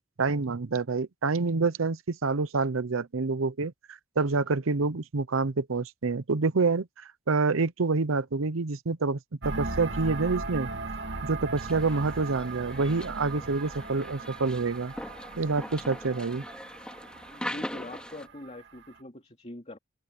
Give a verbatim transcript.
Time मांगता है भाई, टाइम इन द सेंस कि सालों साल लग जाते हैं लोगों के, तब जाकर के लोग उस मुकाम पे पहुंचते हैं। तो देखो यार, अ, एक तो वही बात हो गई कि जिसने तपस, तपस्या की है ना, जिसने जो तपस्या का महत्व जान रहा है वही आगे चल के सफल सफल होएगा। ये बात तो सच है भाई। जी जी, आप तो अपनी लाइफ में कुछ ना कुछ अचीव कर